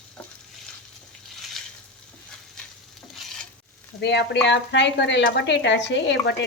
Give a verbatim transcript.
હવે આપણે આ ફ્રાય કરેલા બટેટા છે એ બટેટા